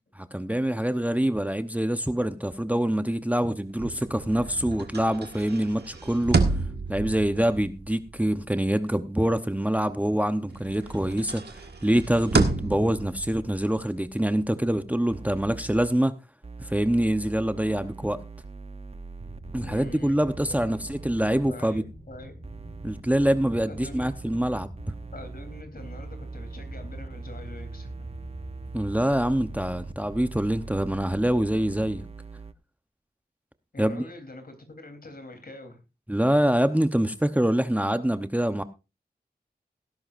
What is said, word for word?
كان بيعمل حاجات غريبة، لعيب زي ده سوبر، انت المفروض اول ما تيجي تلعبه تديله الثقة في نفسه وتلعبه، فاهمني، الماتش كله. لعيب زي ده بيديك امكانيات جبارة في الملعب، وهو عنده امكانيات كويسة. ليه تاخده تبوظ نفسيته وتنزله اخر دقيقتين؟ يعني انت كده بتقول له انت مالكش لازمة، فاهمني، انزل يلا ضيع بيك وقت. الحاجات دي كلها بتأثر على نفسية اللاعب، أي- أي- فبتلاقي اللاعب ما بيأديش معاك في الملعب. أظن أنت النهاردة كنت بتشجع بيراميدز وعايزه يكسب. لا يا عم، انت انت عبيط ولا انت؟ ما انا اهلاوي زي زيك يا يا ابني. راجل، ده أنا كنت فاكر إن أنت زملكاوي. لا يا ابني، انت مش فاكر ولا احنا قعدنا قبل كده مع